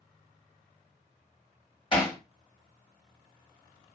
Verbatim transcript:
(no speech)